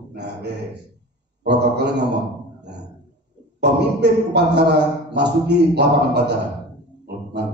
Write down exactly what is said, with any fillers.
Nah, wes. Protokolnya ngomong. Nah, pemimpin upacara masuki lapangan upacara.